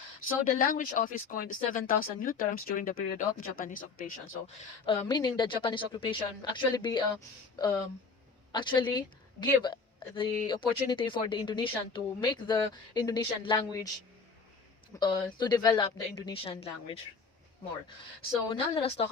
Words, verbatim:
So the language office coined seven thousand new terms during the period of Japanese occupation. So uh, meaning the Japanese occupation actually be uh, um, actually give the opportunity for the Indonesian to make the Indonesian language, uh, to develop the Indonesian language more. So now let us talk